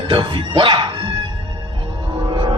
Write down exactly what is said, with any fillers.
David. Voilà.